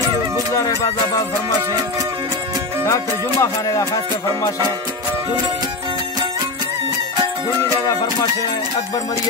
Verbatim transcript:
गुलजार बाजाबाद फरमाश है, डॉक्टर जुम्मा खाने का खास कर फरमाश है, दुनी दादा फरमाश है, अकबर मरिया